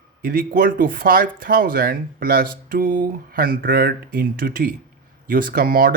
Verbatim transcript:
is equal to five thousand plus two hundred into t. use का model